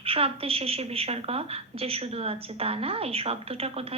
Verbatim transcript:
শব্দের শেষে বিসর্গ যে শুধু আছে তা না, এই শব্দটা কোথায়